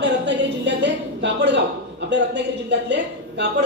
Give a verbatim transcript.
रत्नागिरी जिल्ह्यातले कापडगाव आपल्या रत्नागिरी जिल्ह्यातले कापड